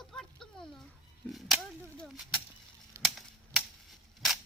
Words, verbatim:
Kapattım onu. Öldürdüm.